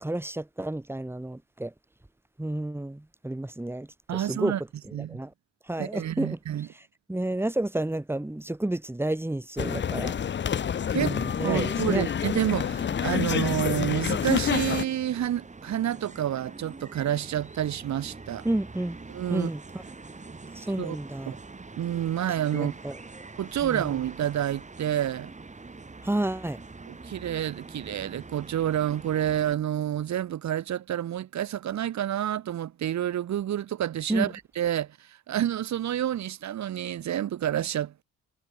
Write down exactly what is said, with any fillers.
枯らしちゃったみたいなのって、うん、ありますね。きっとああ、すそうなんごい怒ってですね。るんだろうな。はえい。ええええねえ、あさこさんなんか植物大事にしそうだから、結構偉いですそうでね。すね。でも、あのー難しい花花とかはちょっと枯らしちゃったりしました。うんうんうん。うん。あ、そうなそう、んだ。うん、前あの、なんか、胡蝶うん。蘭をいただいて、はい。綺麗で綺麗で胡蝶蘭、これ、あの、全部枯れちゃったらもう一回咲かないかなと思って、いろいろ Google とかで調べうん。て、あの、そのようにしたのに全部枯らしちゃって、